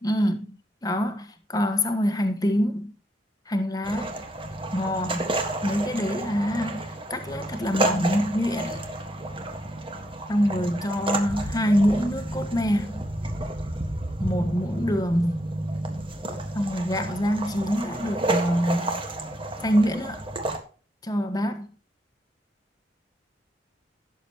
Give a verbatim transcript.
Ừm, đó, còn xong rồi hành tím, hành lá, ngò, mấy cái đấy là cắt lát thật là mỏng nhuyễn, xong rồi cho hai muỗng nước cốt me, một muỗng đường, xong rồi gạo rang chín đã được xay nhuyễn cho vào bát.